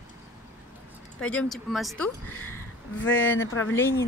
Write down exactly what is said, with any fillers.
Пойдемте по мосту в направлении